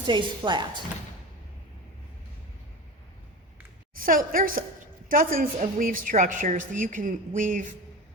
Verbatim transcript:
stays flat. So there's dozens of weave structures that you can weave